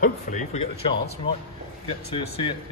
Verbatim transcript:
Hopefully, if we get the chance, we might get to see it